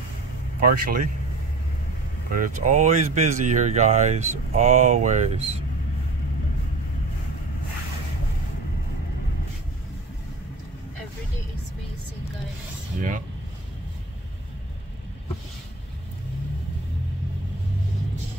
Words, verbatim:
partially, but it's always busy here, guys, always. Every day is busy, guys. Yeah.